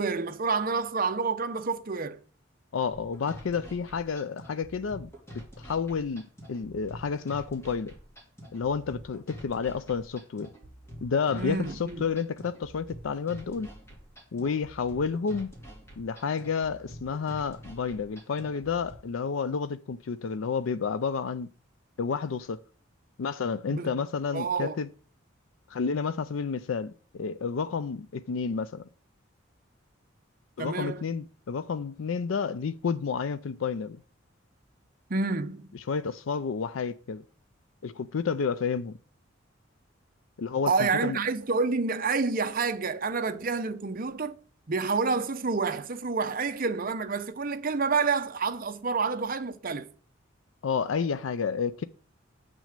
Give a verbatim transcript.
وير، المسؤول عننا اصلا عندكم الكلام ده سوفت وير. اه اه وبعد كده في حاجه حاجه كده بتحول حاجه اسمها كومبايلر، اللي هو انت بتكتب عليه اصلا السوفت وير ده، بياخد السوفت وير اللي انت كتبت شويه التعليمات دول ويحولهم لحاجه اسمها باينري. الباينري ده اللي هو لغه الكمبيوتر، اللي هو بيبقى عباره عن واحد وصفر. مثلا انت مثلا كاتب، خلينا مثلا على سبيل المثال الرقم اتنين مثلا، الرقم اتنين الرقم اتنين ده ليه كود معين في الباينري، امم بشويه اصفار ووحايد كده، الكمبيوتر بيبقى فاهمهم. اللي هو اه يعني انت الكمبيوتر عايز تقول لي ان اي حاجه انا بديها للكمبيوتر بيحولها لصفر وواحد، صفر وواحد، اي كلمه مهما، بس كل كلمه بقى ليها عدد اصفار وعدد وحيد مختلف. اه اي حاجه